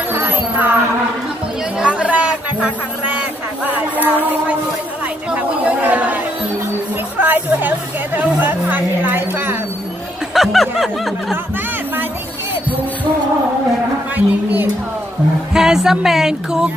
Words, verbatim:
ใช่ค่ะครั้งแรกนะคะครั้งแรกค่ะก็อาจจะไม่ค่อยสวยเท่าไหร่นะคะไม่เยอะเลย We try to help together but time in life น้องแม่มาดิ้งกินมาดิ้งกิน Handsome man cook